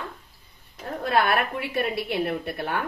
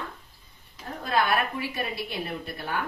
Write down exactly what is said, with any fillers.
ஒரு அரை குழிக்கரண்டிக்கு எண்ணெய் விட்டுக்கலாம்.